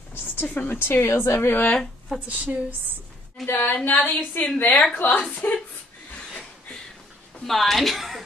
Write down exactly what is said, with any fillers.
Just different materials everywhere. Lots of shoes. And uh, now that you've seen their closets, mine.